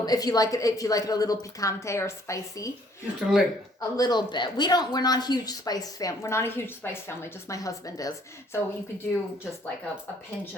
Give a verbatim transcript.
If you like it, if you like it a little picante or spicy. Just a little. A little bit. We don't, we're not a huge spice fam. We're not a huge spice family, just my husband is. So you could do just like a, a pinch